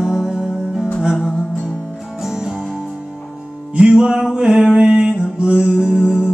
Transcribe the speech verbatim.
You are wearing a blue